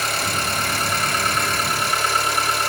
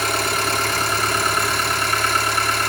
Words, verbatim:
(no speech)